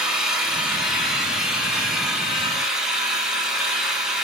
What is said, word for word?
(no speech)